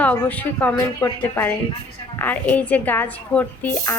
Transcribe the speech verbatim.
অবশ্যই কমেন্ট করতে পারেন। আর এই যে গাছ ভর্তি